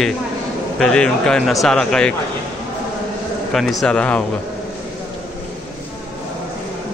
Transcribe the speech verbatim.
पहले उनका नसारा का एक कनीसा रहा होगा।